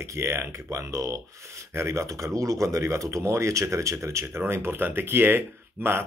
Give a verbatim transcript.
chi è anche quando è arrivato Kalulu, quando è arrivato Tomori, eccetera, eccetera, eccetera. Non è importante chi è, ma